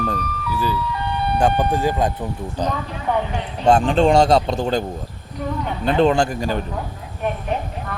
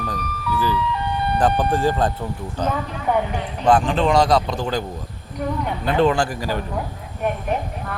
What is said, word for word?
ഇത് ഇത് അപ്പുറത്തില്ലേ platform two ട്ടാ. അപ്പോൾ അങ്ങോട്ട് പോകണമൊക്കെ അപ്പുറത്ത് കൂടെ പോവുക, ഇങ്ങോട്ട് പോകണമൊക്കെ ഇങ്ങനെ വരും.